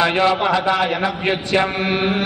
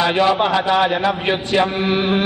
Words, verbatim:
योपहताय नव्युच्यम्